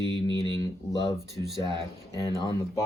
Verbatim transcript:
meaning love to Zach, and on the bottom